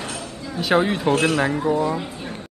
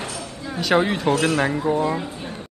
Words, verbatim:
一小芋头跟南瓜。